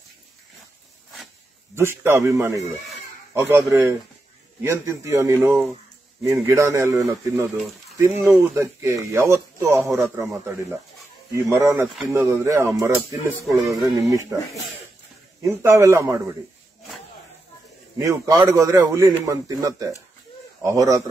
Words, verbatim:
ದುಷ್ಟ ಅಭಿಮಾನಿಗಳು. ಹಾಗಾದ್ರೆ ಏನ್ ತಿಂತೀಯೋ ನೀನು, ನೀನ್ ಗಿಡನೇ ಅಲ್ವೇನೋ ತಿನ್ನೋದು? ತಿನ್ನುವುದಕ್ಕೆ ಯಾವತ್ತೂ ಅಹೋರಾತ್ರ ಮಾತಾಡಿಲ್ಲ. ಈ ಮರನ ತಿನ್ನೋದಾದ್ರೆ, ಆ ಮರ ತಿನ್ನಿಸ್ಕೊಳ್ಳೋದಾದ್ರೆ ನಿಮ್ಮಿಷ್ಟ. ಇಂಥವೆಲ್ಲ ಮಾಡ್ಬಿಡಿ. ನೀವು ಕಾಡ್ಗೋದ್ರೆ ಹುಲಿ ನಿಮ್ಮನ್ನು ತಿನ್ನತ್ತೆ. ಅಹೋರಾತ್ರ